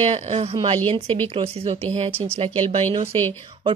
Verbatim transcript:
Himalayan से भी crosses होते हैं, चिंचला के अल्बाइनो से और